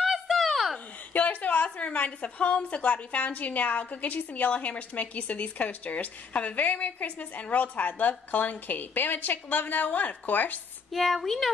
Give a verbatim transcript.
Awesome! Y'all are so awesome. Remind us of home. So glad we found you now. Go get you some yellow hammers to make use of these coasters. Have a very Merry Christmas and Roll Tide. Love, Cullen and Katie. Bama Chick eleven oh one, of course. Yeah, we know